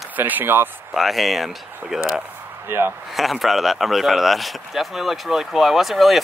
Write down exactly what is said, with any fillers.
Finishing off by hand. Look at that. Yeah. I'm proud of that. I'm really so, proud of that. Definitely looks really cool. I wasn't really a